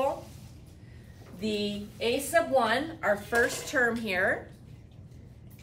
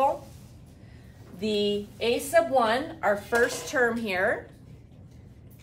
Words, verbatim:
The a sub one, our first term here,